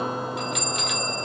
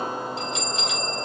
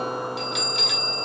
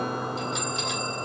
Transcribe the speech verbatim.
(no speech)